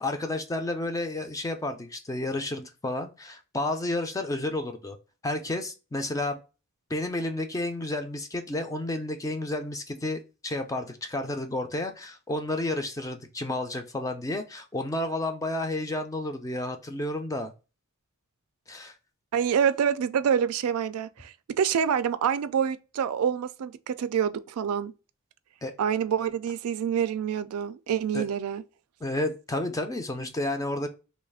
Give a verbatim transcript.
Arkadaşlarla böyle ya- şey yapardık işte yarışırdık falan. Bazı yarışlar özel olurdu. Herkes mesela benim elimdeki en güzel misketle onun elindeki en güzel misketi şey yapardık çıkartırdık ortaya. Onları yarıştırırdık kim alacak falan diye. Onlar falan bayağı heyecanlı olurdu ya hatırlıyorum da. Ay evet evet bizde de öyle bir şey vardı. Bir de şey vardı ama aynı boyutta olmasına dikkat ediyorduk falan. E, Aynı boyda değilse izin verilmiyordu en e, iyilere. evet tabii tabii sonuçta yani orada